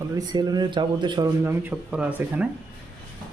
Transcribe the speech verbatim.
Already সেলুনের যাবতীয় সরঞ্জাম সব করা আছে এখানে।